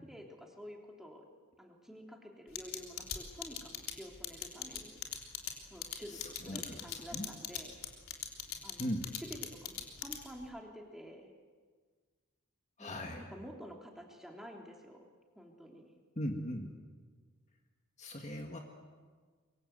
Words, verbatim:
綺麗とかそういうことを、あの、気にかけてる余裕もなく、とにかく血を止めるために、もう手術するって感じだったんで、あの、うん。唇とかもパンパンに腫れてて、もうなんかはい。元の形じゃないんですよ、ほんとに。うんうん。それは